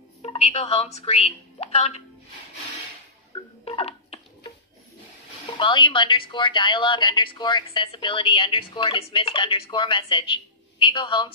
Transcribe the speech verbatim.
Vivo home screen. Phone. Volume underscore dialogue underscore accessibility underscore dismissed underscore message. Vivo home